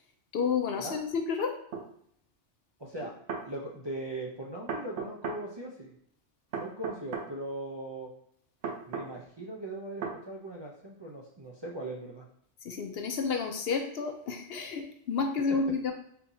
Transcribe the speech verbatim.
¿Tú conoces ¿Ya? el Simple Red? O sea, lo, de, por nombre lo conozco sí o sí. Muy conocido, pero me imagino que debo haber escuchado alguna canción, pero no, no sé cuál es, ¿verdad? Si sintonizas la concierto, más que seguro que te